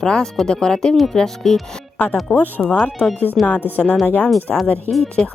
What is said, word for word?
праску, декоративні пляшки. А також варто дізнатися на наявність алергії чи